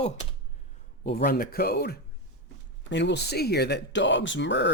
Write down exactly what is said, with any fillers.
We'll run the code, and we'll see here that dogs merge